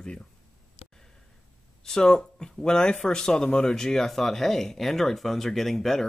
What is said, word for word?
review. So when I first saw the Moto G, I thought, hey, Android phones are getting better.